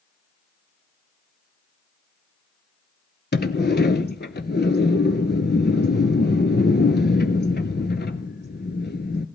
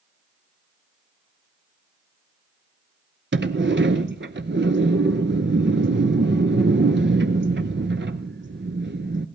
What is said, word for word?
(no speech)